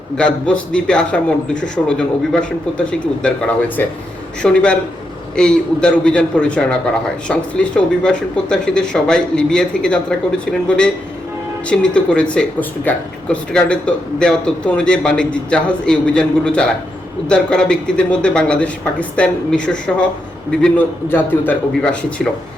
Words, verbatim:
গাদবোস দ্বীপে আসা মোট দুশো ষোলো জন অভিবাসন প্রত্যাশীকে উদ্ধার করা হয়েছে। শনিবার এই উদ্ধার অভিযান পরিচালনা করা হয়। সংশ্লিষ্ট অভিবাসন প্রত্যাশীদের সবাই লিবিয়া থেকে যাত্রা করেছিলেন বলে চিহ্নিত করেছে কোস্টগার্ড। কোস্টগার্ডের দেওয়া তথ্য অনুযায়ী বাণিজ্যিক জাহাজ এই অভিযানগুলো চালায়। উদ্ধার করা ব্যক্তিদের মধ্যে বাংলাদেশ, পাকিস্তান, মিশর সহ বিভিন্ন জাতীয়তার অভিবাসী ছিল।